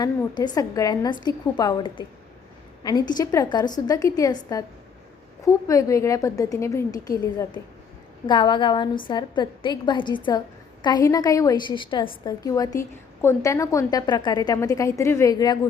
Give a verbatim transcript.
लहान मोठे सगळ्यांनाच ती खूप आवडते आणि तिचे प्रकारसुद्धा किती असतात. खूप वेगवेगळ्या पद्धतीने भेंडी केली जाते. गावागावानुसार प्रत्येक भाजीचं काही ना काही वैशिष्ट्य असतं किंवा ती कोणत्या ना कोणत्या प्रकारे त्यामध्ये काहीतरी वेगळ्या